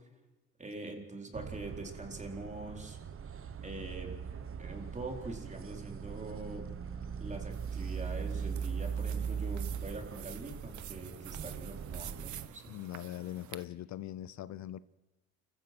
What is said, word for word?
Eh, entonces, para que descansemos eh, un poco y sigamos haciendo las actividades del día. Por ejemplo, yo voy a ir a comer algo que, que está haciendo como hambre. No sé. Dale, dale, me parece. Yo también estaba pensando